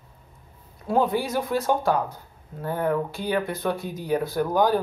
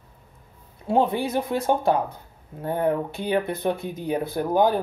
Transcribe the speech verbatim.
Uma vez eu fui assaltado, né? O que a pessoa queria era o celular, eu